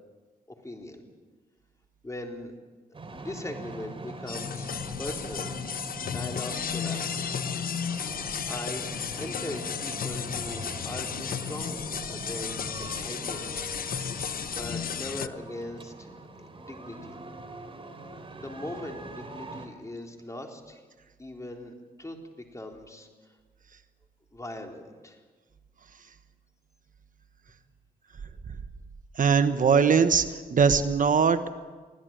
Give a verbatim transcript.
opinion. When disagreement becomes personal, dialogue collapses. I encourage people to argue strongly against ideas, but never against dignity. The moment dignity is lost, even truth becomes violent. And violence does not